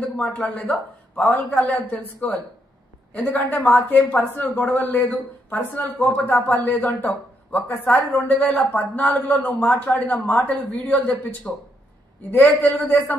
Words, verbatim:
ఎందుకు మాట్లాడలేదో పవన్ కళ్యాణ్ తెలుసుకోవాలి. ఎందుకంటే మాకేం పర్సనల్ గొడవలు లేదు, పర్సనల్ కోపతాపాలు లేదు అంటావు. ఒక్కసారి రెండు వేల పద్నాలుగులో నువ్వు మాట్లాడిన మాటలు వీడియోలు తెప్పించుకో. ఇదే తెలుగుదేశం